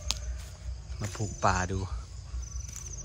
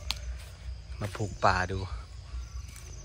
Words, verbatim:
มาปลูกป่าดู